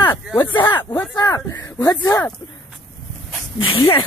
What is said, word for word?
up? What's up? What's up? What's up? Yeah.